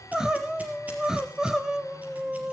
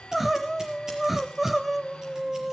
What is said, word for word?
(no speech)